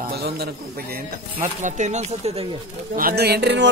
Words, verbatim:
ಭಗವಂತನ ಕೃಪೆಗೆ ಅಂತ ಮತ್ತೆ ಮತ್ತೆ ಇನ್ನೊಂದ್ಸತಿ ತೆಗಿ ಅದು ಎಂಟ್ರಿ